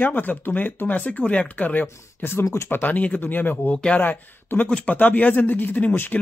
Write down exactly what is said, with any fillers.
क्या मतलब, तुम्हें तुम ऐसे क्यों रिएक्ट कर रहे हो जैसे तुम्हें कुछ पता नहीं है कि दुनिया में हो क्या रहा है? तुम्हें कुछ पता भी है जिंदगी कितनी मुश्किल